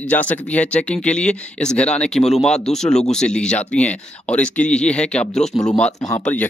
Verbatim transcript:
जा सकती है चेकिंग के लिए। इस घराने की मालूमात दूसरे लोगों से ली जाती हैं और इसके लिए ये है कि आप दुरुस्त मालूमात वहाँ पर